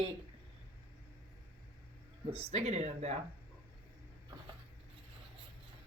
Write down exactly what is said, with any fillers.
Let's stick it in there.